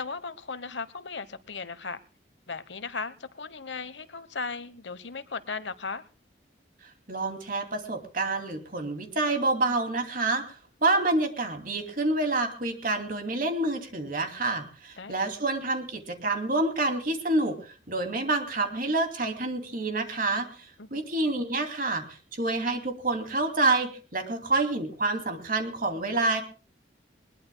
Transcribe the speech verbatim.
แต่ว่าบางคนนะคะก็ไม่อยากจะเปลี่ยนนะคะแบบนี้นะคะจะพูดยังไงให้เข้าใจโดยที่ไม่กดดันเหรอคะลองแชร์ประสบการณ์หรือผลวิจัยเบาๆนะคะว่าบรรยากาศดีขึ้นเวลาคุยกันโดยไม่เล่นมือถืออะค่ะได้แล้วชวนทำกิจกรรมร่วมกันที่สนุกโดยไม่บังคับให้เลิกใช้ทันทีนะคะอืมวิธีนี้อะค่ะช่วยให้ทุกคนเข้าใจและค่อยๆเห็นความสำคัญของเวลา